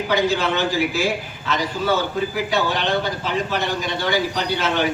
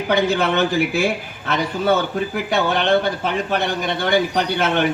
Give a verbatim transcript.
படைஞ்சிருவாங்களோன்னு சொல்லிட்டு அதை சும்மா ஒரு குறிப்பிட்ட ஓரளவுக்கு அது பல்லு பாடலுங்கிறதோட நிப்பாட்டிடுவாங்களோ